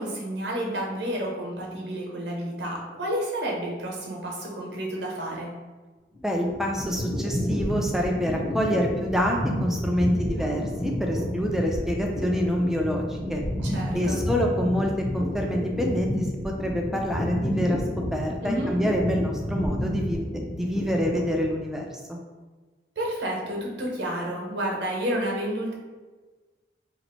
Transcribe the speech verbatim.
Un segnale davvero compatibile con la vita, quale sarebbe il prossimo passo concreto da fare? Beh, il passo successivo sarebbe raccogliere più dati con strumenti diversi per escludere spiegazioni non biologiche e Certo. solo con molte conferme indipendenti si potrebbe parlare di vera scoperta e Mhm. cambierebbe il nostro modo di, vive- di vivere e vedere l'universo. Perfetto, tutto chiaro. Guarda, io non avendo